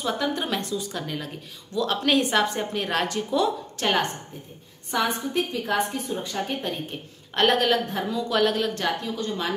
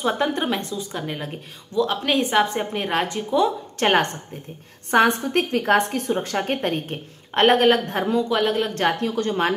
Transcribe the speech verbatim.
स्वतंत्र महसूस करने लगे, वो अपने हिसाब से अपने राज्य को चला सकते थे। सांस्कृतिक विकास की सुरक्षा के तरीके, अलग अलग धर्मों को, अलग अलग जातियों को जो मान्य